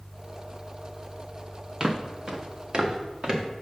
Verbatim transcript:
(no speech)